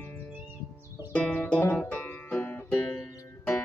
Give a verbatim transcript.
(no speech)